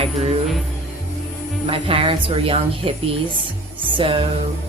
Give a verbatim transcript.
I grew. My parents were young hippies, so